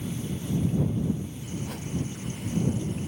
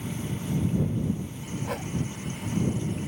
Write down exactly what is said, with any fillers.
(no speech)